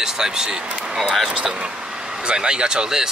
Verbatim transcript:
This type shit. Oh, I actually still know. It's like, now you got your list.